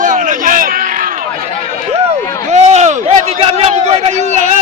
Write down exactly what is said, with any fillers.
Eh, tiga